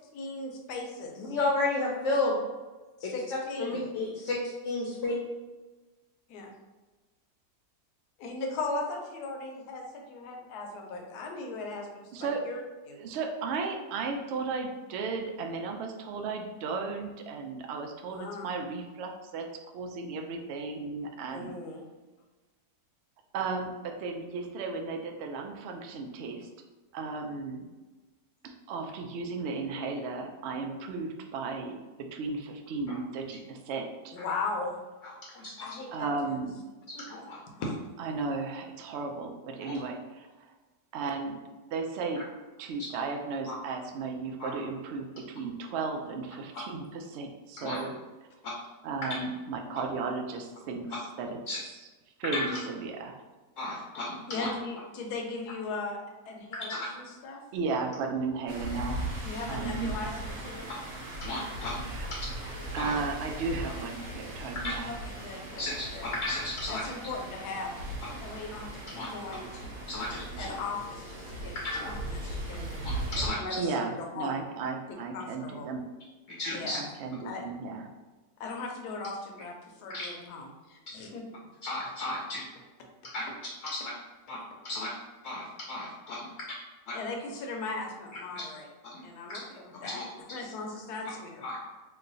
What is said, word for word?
sixteen spaces. We already have filled sixteen. sixteen spaces. Yeah. And Nicole, I thought you already had said you had asthma, but I knew you had asthma. So, so I I thought I did, and then I was told I don't, and I was told ah. it's my reflux that's causing everything, and mm. um, but then yesterday when they did the lung function test, um, after using the inhaler, I improved by between fifteen and thirty percent. Wow. Um, I know, it's horrible, but anyway. And they say to diagnose asthma, you've got to improve between twelve and fifteen percent. So um, my cardiologist thinks that it's fairly severe. Yeah, you, did they give you uh, inhalers and stuff? Yeah, I've got an inhaler now. You have an nebulizer? Uh, I do have one here. Try to That's important to have. So we don't have to go into an office. Yeah, no, I, I, I can do them. Yeah. I can do them, yeah. I don't have to do it often, but I prefer doing it at home. Five, five, two. Select one. Select five, five, button. Yeah, they consider my asthma moderate, and I'm okay with that, as long as it's not severe.